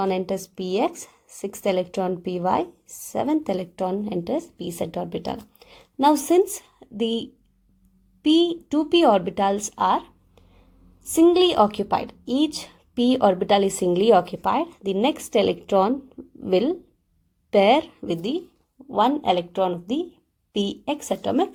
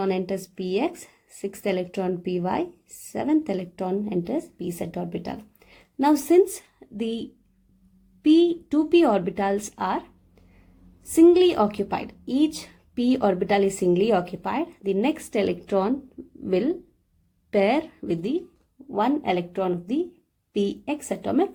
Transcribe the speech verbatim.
enters px, sixth electron py, seventh electron enters pz orbital. Now since the p two p orbitals are singly occupied, each p orbital is singly occupied, the next electron will pair with the one electron of the px atomic